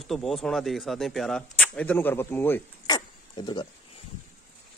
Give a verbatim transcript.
तो बहुत सोहना देख सकते हैं, प्यारा। इधर नूं कर पुत्त मूंह, ओए इधर कर।